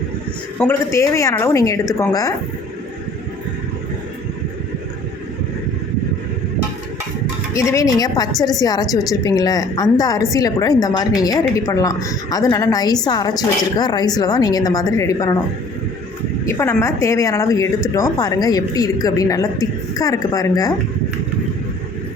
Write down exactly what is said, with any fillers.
உங்களுக்கு தேவையான அளவு நீங்கள் எடுத்துக்கோங்க. இதுவே நீங்கள் பச்சரிசி அரைச்சி வச்சுருப்பீங்களே அந்த அரிசியில் கூட இந்த மாதிரி நீங்கள் ரெடி பண்ணலாம். அது நல்லா நைஸாக அரைச்சி வச்சுருக்க ரைஸில் தான் நீங்கள் இந்த மாதிரி ரெடி பண்ணணும். இப்போ நம்ம தேவையான அளவு எடுத்துட்டோம். பாருங்கள் எப்படி இருக்குது அப்படின்னு நல்லா திக்காக இருக்குது பாருங்கள்.